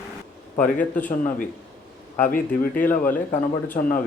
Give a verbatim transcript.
పరిగెత్తుచున్నవి, అవి దివిటీల వలె కనబడుచున్నవి.